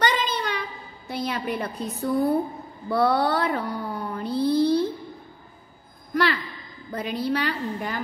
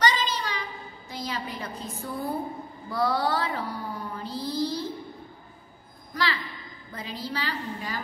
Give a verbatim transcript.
પરણીમાં તો અહીંયા આપણે લખીશું બરણીમાં. બરણીમાં ઊંડા